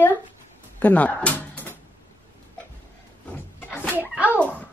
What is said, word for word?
Genau. Das hier auch.